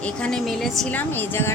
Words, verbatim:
এখানে মেলেছিলাম এই জায়গা